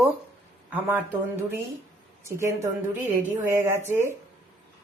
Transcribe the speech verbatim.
আমার tandoori chicken tandoori ready হয়ে গেছে।